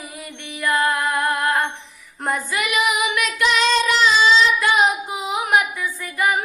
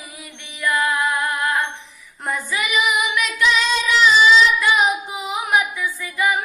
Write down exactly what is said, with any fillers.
दिया। मजलूम कह रहा था हुकूमत से गम